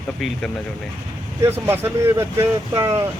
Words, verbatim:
Appeal ਕਰਨਾ ਚਾਹੁੰਦੇ ਹਾਂ? ਇਸ ਮਸਲੇ ਦੇ ਵਿੱਚ ਤਾਂ